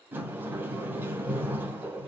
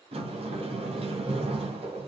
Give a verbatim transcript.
(no speech)